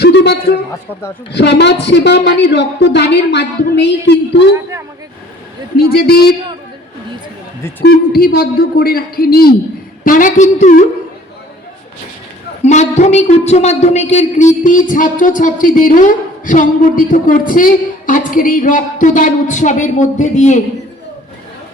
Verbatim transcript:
শুধুমাত্র সমাজ সেবা মানে রক্তদানের মাধ্যমেই কিন্তু নিজেদের কুণ্ঠিবদ্ধ করে রাখেনি। তারা কিন্তু মাধ্যমিক উচ্চ মাধ্যমিকের কৃতি ছাত্র ছাত্রীদেরও সংবর্ধিত করছে আজকের এই রক্তদান উৎসবের মধ্যে দিয়ে।